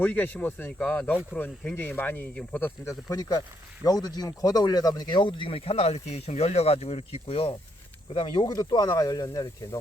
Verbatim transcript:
보이게 심었으니까 넝쿨은 굉장히 많이 지금 벗었습니다. 그래서 보니까 여기도 지금 걷어 올려다 보니까 여기도 지금 이렇게 하나가 이렇게 좀 열려가지고 이렇게 있고요. 그 다음에 여기도 또 하나가 열렸네, 이렇게.